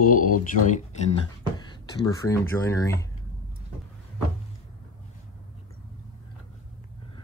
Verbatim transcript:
Little old joint in timber frame joinery.